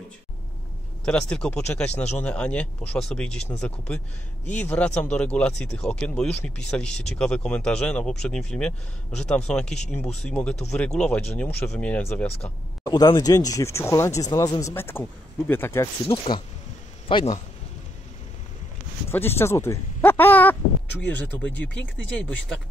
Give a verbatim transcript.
Teraz tylko poczekać na żonę Anię, poszła sobie gdzieś na zakupy i wracam do regulacji tych okien, bo już mi pisaliście ciekawe komentarze na poprzednim filmie, że tam są jakieś imbusy i mogę to wyregulować, że nie muszę wymieniać zawiaska. Udany dzień dzisiaj w Ciucholandzie znalazłem z metką. Lubię takie akcje. Nówka. Fajna. dwadzieścia złotych. Czuję, że to będzie piękny dzień, bo się tak